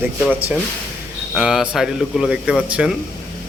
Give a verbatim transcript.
দেখতে পাচ্ছেন সাইডের লুকগুলো দেখতে পাচ্ছেন।